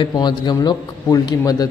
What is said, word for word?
पहुंच गए हम लोग पुल की मदद